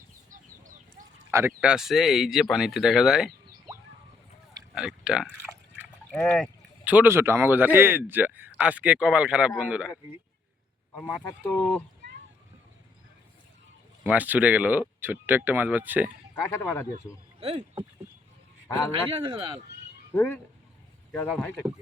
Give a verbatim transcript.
আরেকটা আছে এই যে পানিতে দেখা যায় আরেকটা ছোট ছোট আমাকে জাতি আজকে কপাল খারাপ বন্ধুরা আর মাথার তো মাছ ছুটে গেল ছোট্ট একটা মাছ বাচ্ছে কার সাথে বাধা দিয়েছো এই শালা এই জাল ভাই